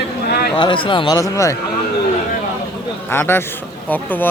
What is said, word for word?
ওয়ালাইকুম আসসালাম, ভালো আছেন ভাই? আঠাশ অক্টোবর